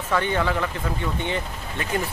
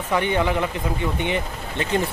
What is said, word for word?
सारी अलग अलग किस्म की होती हैं, लेकिन